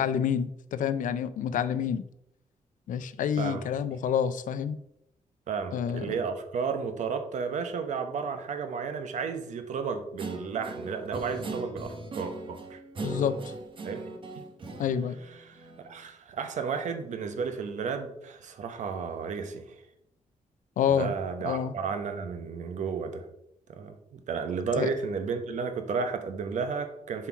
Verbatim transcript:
متعلمين، انت فاهم يعني متعلمين، مش اي فاهمك كلام وخلاص، فاهم. فاهمك اللي هي آه افكار مترابطه يا باشا، وبيعبروا عن حاجه معينه، مش عايز يطربك باللحن، لا ده هو عايز يطربك بالافكار. بالظبط. فاهمني؟ ايوه أيوة. احسن واحد بالنسبه لي في الراب الصراحه ليجاسي. اه ده بيعبر اه. عني انا من من جوه ده. تمام؟ ده أنا لدرجه ان البنت اللي انا كنت رايح اتقدم لها كان في